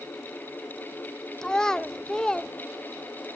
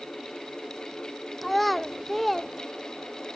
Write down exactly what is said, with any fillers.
I love this.